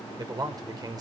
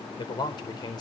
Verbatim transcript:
They belong to the king.